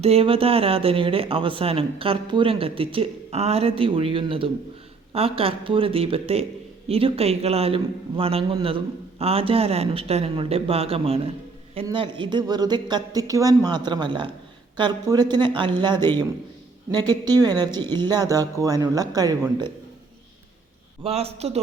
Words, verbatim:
ദേവതാരാധനയുടെ അവസാനം കർപ്പൂരം കത്തിച്ച് ആരതി ഒഴിയുന്നതും ആ കർപ്പൂര ദീപത്തെ ഇരു കൈകളാലും വണങ്ങുന്നതും ആചാരാനുഷ്ഠാനങ്ങളുടെ ഭാഗമാണ്. എന്നാൽ ഇത് വെറുതെ കത്തിക്കുവാൻ മാത്രമല്ല, കർപ്പൂരത്തിന് അല്ലാതെയും നെഗറ്റീവ് എനർജി ഇല്ലാതാക്കുവാനുള്ള കഴിവുണ്ട്. വാസ്തു